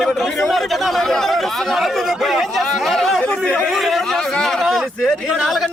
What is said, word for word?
నాలుగు